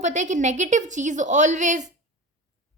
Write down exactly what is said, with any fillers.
पता है कि नेगेटिव चीज ऑलवेज